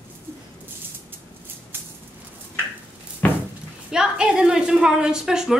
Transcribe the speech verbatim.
Ja, er det noen som har noen spørsmål